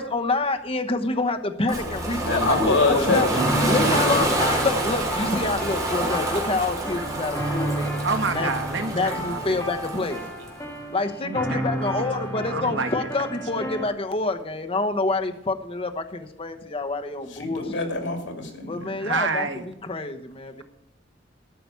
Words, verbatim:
on nine end because we're going to have to panic and reset. I love that. Look, look, you see how it looks. Look how all the kids got to do. Oh my God. Let me actually fell back in play. Like, shit gonna get back in order, but it's gonna like fuck that. up before it get back in order, gang. I don't know why they fucking it up. I can't explain to y'all why they on bullshit. She do that motherfucker shit. But man, y'all got to be crazy, man.